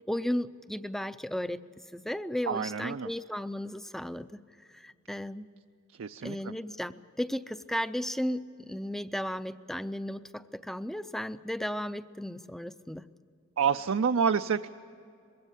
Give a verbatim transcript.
Oyun gibi belki öğretti size ve o Aynen işten öyle. keyif almanızı sağladı. Emm, eee, Kesinlikle. ne diyeceğim? Peki kız kardeşin mi devam etti annenle mutfakta kalmaya, sen de devam ettin mi sonrasında? Aslında maalesef